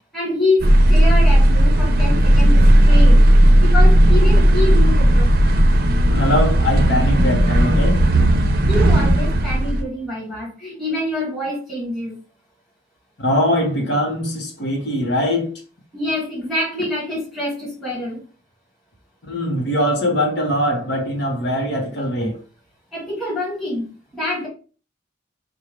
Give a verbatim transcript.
and he stared at me for ten seconds straight because he didn't give me the book. Hello, I panicked that time, okay? You always panic during Vivas, even your voice changes. Now it becomes squeaky, right? Yes, exactly like a stressed squirrel. Hmm, we also bunked a lot, but in a very ethical way. Ethical bunking. That